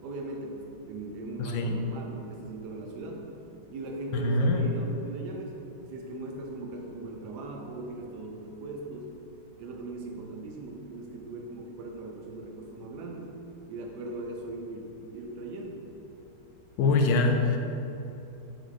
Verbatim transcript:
Obviamente, pues, en, en un barrio Sí. normal, porque estás en toda la ciudad, y la gente pues va Ujú. viendo a dónde te la llaves. Si es que muestras como que haces un buen trabajo, tienes todos los presupuestos, que eso también es importantísimo, que tienes que ver como que cuál es la reducción de recursos más grandes, y de acuerdo a eso ir, ir trayendo. Uy, ya.